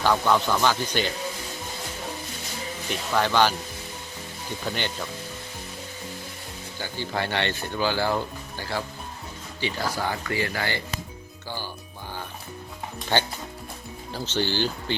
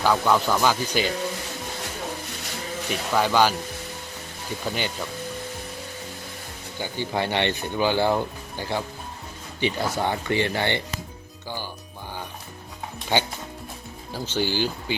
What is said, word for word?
ตามความสามารถพิเศษติดป้ายบ้านทิพเนตรครับจากที่ภายในเสร็จเรียบร้อยแล้วนะครับจิตอาสาเคลียร์ไนท์ก็มาแพ็คหนังสือปี